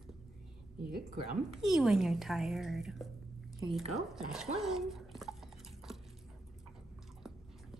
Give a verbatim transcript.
You're grumpy when you're tired. Here you go, last one.